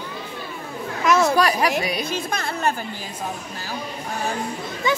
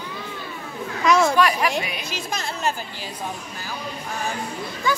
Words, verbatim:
How old is she? Quite heavy. She's about eleven years old now. Um, That's